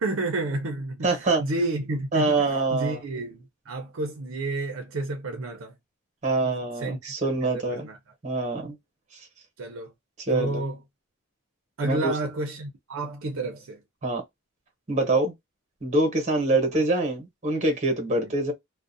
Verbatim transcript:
जी। हाँ। जी, आपको ये अच्छे से पढ़ना था, हाँ सेंटेंस अच्छे सुनना से था। पढ़ना था। हाँ। चलो, तो चलो मैं अगला पूछ। क्वेश्चन आपकी तरफ से। हाँ बताओ। दो किसान लड़ते जाएं, उनके खेत बढ़ते जाएं।